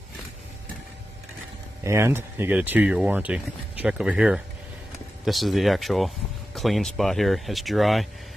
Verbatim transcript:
And you get a two-year warranty. Check over here. This is the actual clean spot here. It's dry.